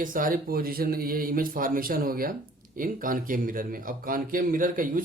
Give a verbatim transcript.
ये सारी पोजीशन, ये इमेज फॉर्मेशन हो गया इन कॉनकेव मिरर में। अब कॉनकेव मिरर का यूज